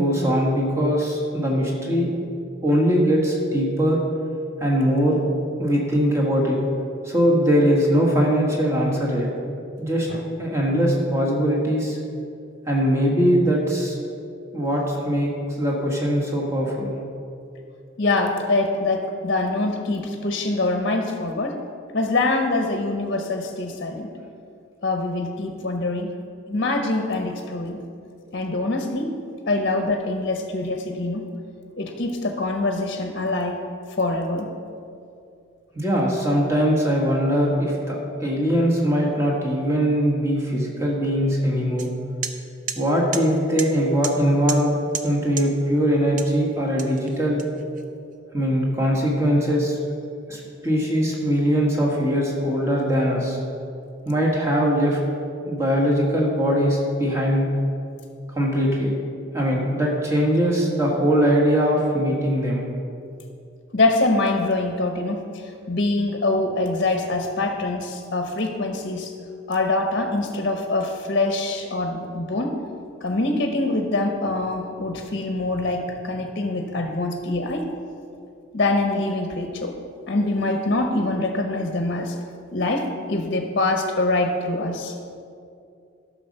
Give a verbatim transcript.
goes on because the mystery only gets deeper and more we think about it. So there is no financial answer yet, just endless possibilities, and maybe that's what makes the question so powerful. Yeah, like the, the unknown keeps pushing our minds forward. As long as the universal stays silent, uh, we will keep wondering, imagining, and exploring. And honestly, I love that endless curiosity, you know. It keeps the conversation alive forever. Yeah, sometimes I wonder if the aliens might not even be physical beings anymore. What if they evo- evolved into a pure energy or a digital, I mean, consequences species millions of years older than us might have left biological bodies behind completely. I mean, that changes the whole idea of meeting them. That's a mind blowing thought, you know. Being who exists as patterns, uh, frequencies, or data instead of a flesh or bone. Communicating with them uh, would feel more like connecting with advanced A I than a living creature. And we might not even recognize them as life if they passed right through us.